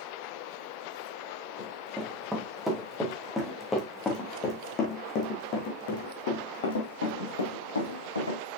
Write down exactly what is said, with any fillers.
(no speech)